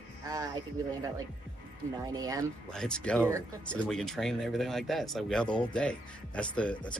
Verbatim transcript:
Uh, I think we land at like nine a m Let's go. Here. So then we can train and everything like that. So we have the whole day. That's the that's